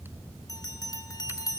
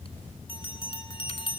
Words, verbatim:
(no speech)